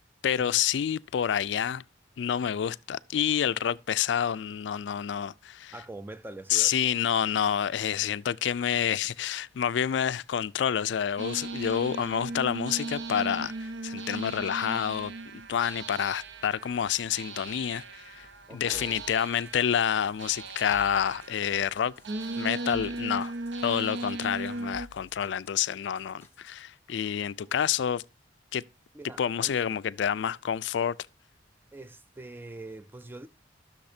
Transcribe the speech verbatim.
pero sí por allá no me gusta. Y el rock pesado, no, no, no. Ah, como metal y así, ¿verdad? Sí, no, no, eh, siento que me, más bien me descontrola, o sea, yo, us- yo- a mí me gusta la música para sentirme relajado, tuani, para estar como así en sintonía. Ok. Definitivamente la música eh, rock, metal, no, todo lo contrario, me descontrola, entonces no, no. No. Y en tu caso, ¿qué tipo Mira, de a música mí, como que te da más confort? este, pues yo